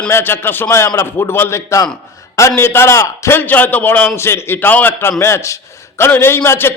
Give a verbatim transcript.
match একটা সময় আমরা ফুটবল দেখতাম, আর নেতারা খেলছে হয়তো বড় অংশের, এটাও একটা ম্যাচ, কারণ এই ম্যাচে